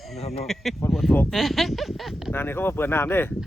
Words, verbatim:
นะครับเนาะฝนบ่ตกนานนี่เขามาเปิดน้ำดิ